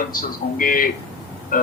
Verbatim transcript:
होंगे